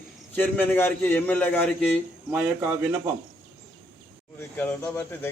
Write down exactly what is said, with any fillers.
Chairman గారికి, MLA గారికి మా యొక్క విన్నపం.